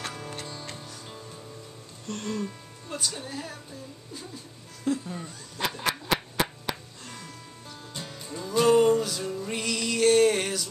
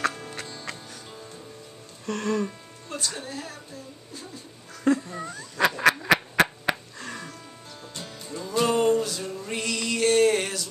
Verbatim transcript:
What's gonna happen? The rosary is